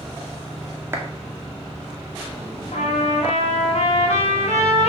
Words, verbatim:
(no speech)